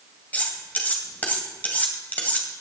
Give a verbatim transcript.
(no speech)